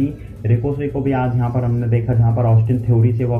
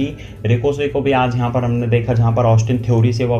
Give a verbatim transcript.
रिको Seiko भी आज यहाँ पर हमने देखा, जहाँ पर ऑस्टिन थ्योरी से वो